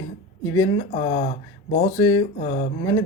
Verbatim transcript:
even बहुत से आ, मैंने